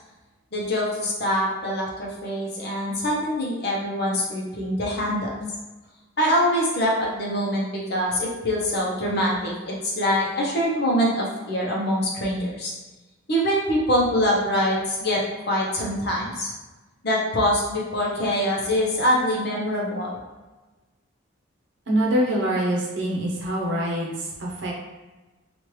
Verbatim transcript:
The jokes stop, the laughter fades, and suddenly everyone's gripping the handles. I always laugh at the moment because it feels so dramatic. It's like a shared moment of fear among strangers. Even people who love rides get quiet sometimes. That pause before chaos is oddly memorable. Another hilarious thing is how rides affect